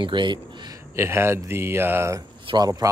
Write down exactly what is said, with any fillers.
Great. It had the uh, throttle problem.